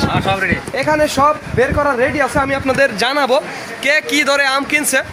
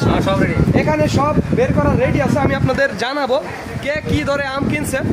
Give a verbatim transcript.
এখানে সব বের করা রেডি আছে, আমি আপনাদের জানাবো কে কি দরে আম কিনছে।